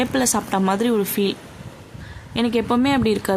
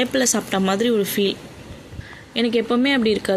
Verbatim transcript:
வேப்பிலை சாப்பிட்ட மாதிரி ஒரு ஃபீல். எனக்கு எப்போவுமே அப்படி இருக்காது.